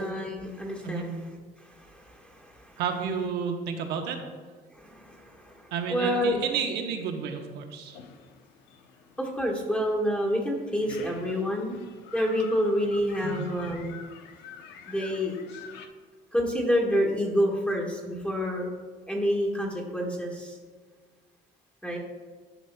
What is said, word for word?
I understand. Have you think about it? I mean, in, in, in, Well, a, in a good way, of course. of course, well, uh, we can please everyone. There are people who really have, um, they consider their ego first before any consequences, right?